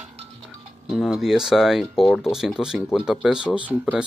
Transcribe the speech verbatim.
Una D S I por doscientos cincuenta pesos, un precio